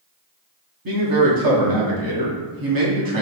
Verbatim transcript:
Being a very clever navigator, he made the